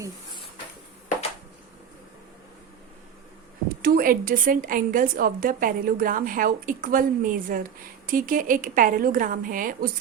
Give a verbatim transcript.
Two adjacent angles of the parallelogram have equal major. ठीक है, एक पैरेललोग्राम है, उस